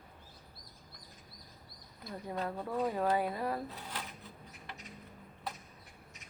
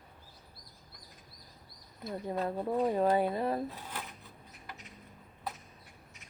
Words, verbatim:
마지막으로 이 아이는